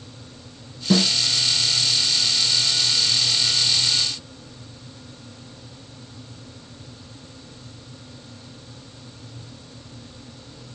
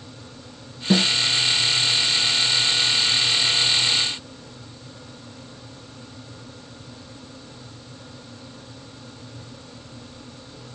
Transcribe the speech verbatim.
(no speech)